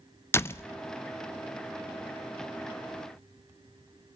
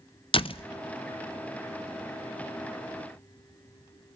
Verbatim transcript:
(no speech)